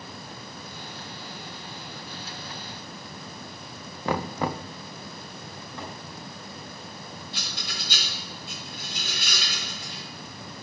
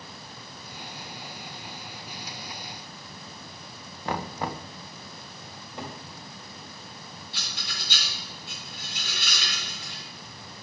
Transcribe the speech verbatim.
(no speech)